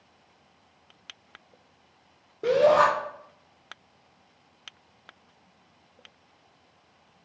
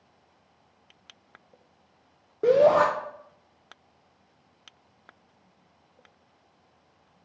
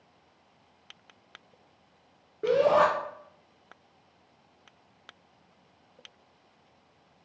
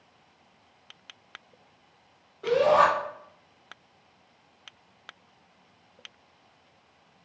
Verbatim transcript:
(no speech)